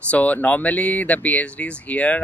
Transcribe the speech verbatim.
So normally the PhDs here